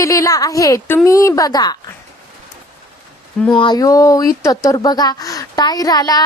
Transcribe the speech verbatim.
केलेला आहे तुम्ही बघा. मायो इथं तर बघा टायराला